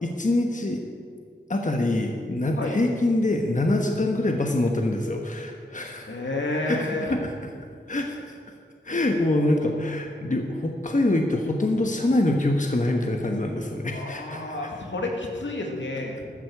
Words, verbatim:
いちにちあたりなはい。平均でななじかんくらいバス乗ってるんですよ。えもうなんかりょ北海道行ってほとんど車内の記憶しかないみたいな感じなんですよー、ね。ああ、それきついですね。